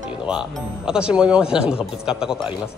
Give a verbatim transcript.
っていうのは、うん、私も今まで何度かぶつかったことあります